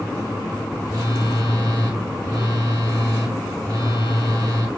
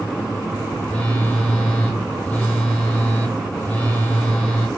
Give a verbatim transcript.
(no speech)